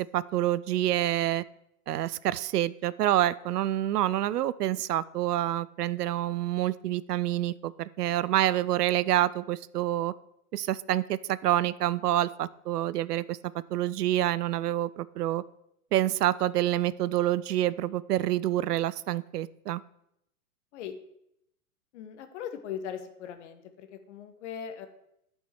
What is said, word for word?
patologie, ehm, scarseggia, però ecco non no, non avevo pensato a prendere un multivitaminico, perché ormai avevo relegato questo questa stanchezza cronica un po' al fatto di avere questa patologia e non avevo proprio pensato a delle metodologie proprio per ridurre la stanchezza. Poi, mhmm, eh, quello ti può aiutare sicuramente, perché comunque, uhm